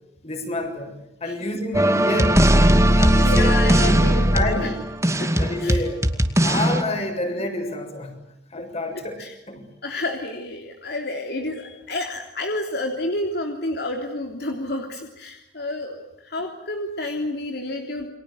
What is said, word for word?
this month, and using the year time and yeah, all the, the relatives also. I thought. I, I, it is. I, I was uh, thinking something out of the box. Uh, how come time be relative